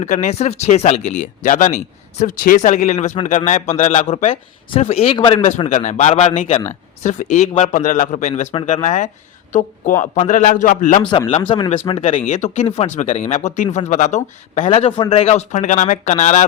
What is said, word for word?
करने हैं सिर्फ छः साल के लिए, ज़्यादा नहीं, सिर्फ छः साल के लिए इन्वेस्टमेंट करना है। पंद्रह लाख रुपए सिर्फ एक बार इन्वेस्टमेंट करना है, बार बार नहीं करना है, सिर्फ एक बार पंद्रह लाख रुपए इन्वेस्टमेंट करना है। तो पंद्रह लाख जो आप लमसम लमसम इन्वेस्टमेंट करेंगे तो किन फंड्स में करेंगे, मैं आपको तीन फंड्स बताता हूँ। पहला जो फंड रहेगा उस फंड का नाम है कनारा